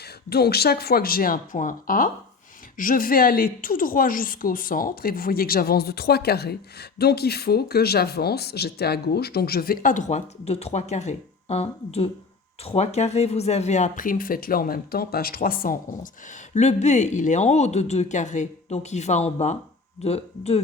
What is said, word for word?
Donc, chaque fois que j'ai un point A, je vais aller tout droit jusqu'au centre et vous voyez que j'avance de trois carrés. Donc, il faut que j'avance, j'étais à gauche, donc je vais à droite de trois carrés. un, deux, trois carrés, vous avez A', faites-le en même temps, page trois cent onze. Le B, il est en haut de deux carrés, donc il va en bas de deux